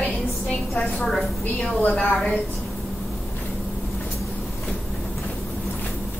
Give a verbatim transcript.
instinct I sort of feel about it.